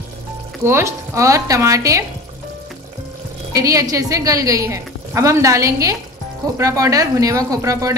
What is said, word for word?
गोश्त और टमाटर मेरी अच्छे से गल गई है। अब हम डालेंगे खोपरा पाउडर, भुने हुआ खोपरा पाउडर।